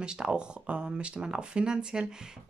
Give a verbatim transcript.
möchte, auch, äh, möchte man auch finanziell